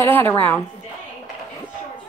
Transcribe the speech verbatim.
Head around.